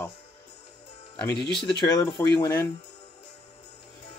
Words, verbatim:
I mean, did you see the trailer before you went in?